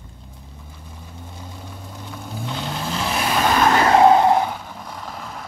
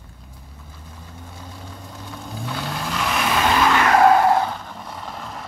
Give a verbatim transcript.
(no speech)